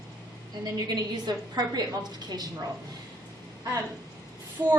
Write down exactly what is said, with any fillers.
And then you're going to use the appropriate multiplication rule. Um, for